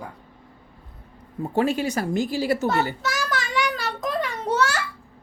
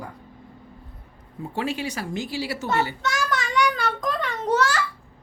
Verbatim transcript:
मग कोणी केली सांग? मी केली का तू केली?